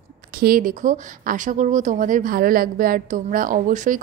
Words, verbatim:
খেয়ে দেখো, আশা করব তোমাদের ভালো লাগবে। আর তোমরা অবশ্যই